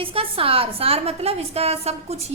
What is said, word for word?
इसका सार, सार मतलब इसका सब कुछ